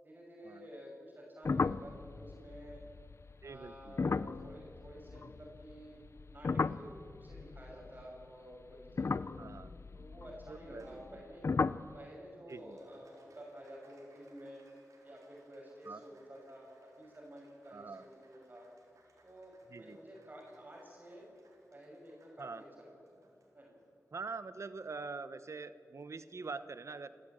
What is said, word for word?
हाँ। धीरे-धीरे कुछ अच्छा निकलता है क्योंकि उसमें जी, बिल्कुल। अ, थोड़े थोड़े-से मतलब कि नाटकीय रूप से दिखाया जाता है आपको कोई भी चीज़ को, हाँ, तो वो अच्छा वो नहीं तो है लगता। और देखिए। पहले पहले जो जी। अ, होता था या तो फ़िल्म में या फिर स्टेज हाँ। शो होता था, कपिल शर्मा जी का हाँ, ही हाँ। शो जो था, तो जी, मैं जी। मुझे का आज से पहले देखना काफ़ी हाँ। अच्छा लगता था। हैं? हाँ, मतलब अ, वैसे मूवीज़ की बात करें ना अगर